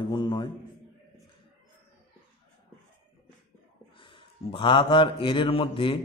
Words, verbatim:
গুণ নয়, ভাগ আর এর এর মধ্যে